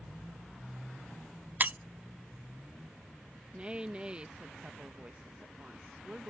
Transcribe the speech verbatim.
Nay, nay, said several voices at once. We're